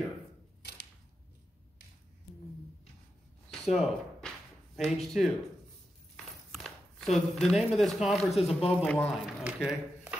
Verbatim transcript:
So, page two. So the name of this conference is Above the Line, okay?